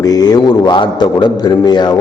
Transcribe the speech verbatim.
ஒரே ஒரு வார்த்தை கூட பெருமையாகவும்